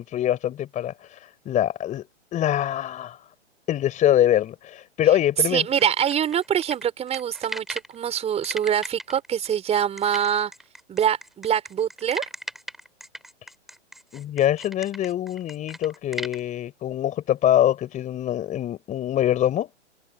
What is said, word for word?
contribuye bastante para la, la, el deseo de verlo. Pero oye, pero Sí, me- mira, hay uno, por ejemplo, que me gusta mucho como su, su gráfico que se llama Bla- Black Butler. ya ese no es de un niñito que con un ojo tapado que tiene una- un un mayordomo.